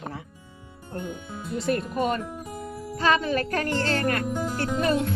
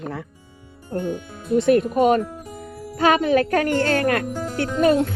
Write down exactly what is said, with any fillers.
นะเออดูสิทุกคนภาพมันเล็กแค่นี้เองอะติดหนึ่ง